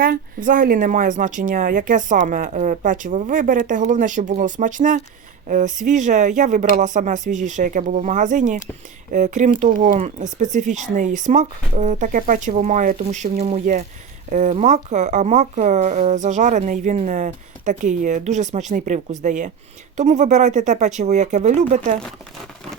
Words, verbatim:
Взагалі немає значення, яке саме печиво ви виберете. Головне, щоб було смачне, свіже. Я вибрала саме свіжіше, яке було в магазині. Крім того, специфічний смак таке печиво має, тому що в ньому є мак, а мак зажарений, він такий дуже смачний привкус дає. Тому вибирайте те печиво, яке ви любите.